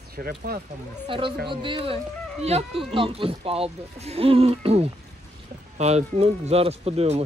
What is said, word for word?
З черепахами. Розбудили. Я тут там поспав би. А, ну, зараз подивимося.